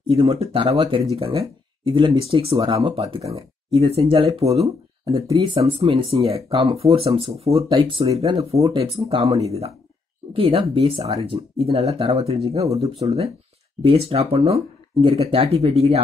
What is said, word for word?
இது மட்டும் தரவா தெரிஞ்சுக்கங்க. இதுல மிஸ்டேக்ஸ் வராம பாத்துக்கங்க. இதை செஞ்சாலே போதும். அந்த த்ரீ சம்ஸ்க்கும் என்ன செய்யுங்க, காமன் ஃபோர் சம்ஸும் ஃபோர் டைப்ஸ் சொல்லியிருக்கேன். அந்த ஃபோர் டைப்ஸுக்கும் காமன் இதுதான். ஓகே, இதான் பேஸ் ஆரிஜின். இது நல்லா தரவா தெரிஞ்சுக்கங்க. ஒரு தூரம் சொல்லுது பேஸ் ட்ரா பண்ணோம். இங்க இருக்க தேர்ட்டி ஃபைவ் டிகிரி